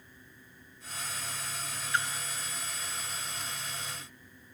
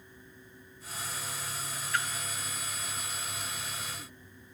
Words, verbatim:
(no speech)